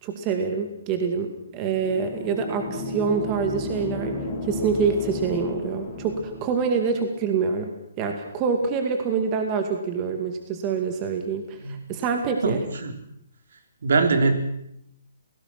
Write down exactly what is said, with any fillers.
çok severim. Gerilim ee, ya da aksiyon tarzı şeyler kesinlikle ilk seçeneğim oluyor. Çok komedide çok gülmüyorum. Yani korkuya bile komediden daha çok gülüyorum açıkçası, öyle söyleyeyim. Sen peki? Tamam. Ben de net